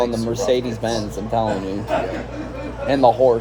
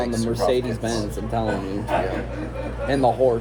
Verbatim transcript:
On the Mercedes-Benz, I'm telling you. And the horse.